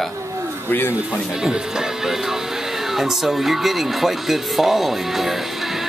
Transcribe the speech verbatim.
Yeah, we're using the twenty megabits clock, right? And so you're getting quite good following there.